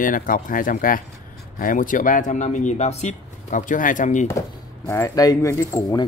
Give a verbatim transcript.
Đây là cọc hai trăm k. Đấy, một triệu ba trăm năm mươi nghìn bao ship, cọc trước hai trăm nghìn. Đấy, đây nguyên cái củ này